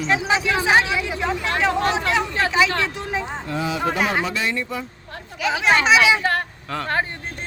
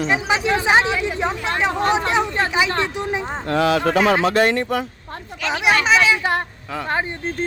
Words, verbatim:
તો તમારે મગાઈ નહીં પણ